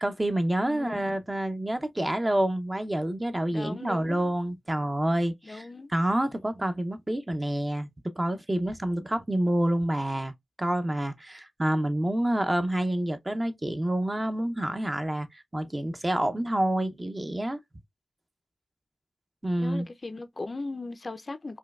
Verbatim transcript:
coi phim mà nhớ Ừm. ờ, t nhớ tác giả luôn, quá dữ, nhớ đạo diễn Đúng, đồ đúng. luôn. Trời ơi, Đúng. có, tui có coi phim Mắt Biếc rồi nè, tui coi cái phim đó xong tui khóc như mưa luôn bà. Coi mà, ờ, mình muốn, ơ, ôm hai nhân vật đó nói chuyện luôn á, muốn hỏi họ là mọi chuyện sẽ ổn thôi, kiểu vậy á. Nhớ là Ừm. cái phim nó cũng sâu sắc, ừm.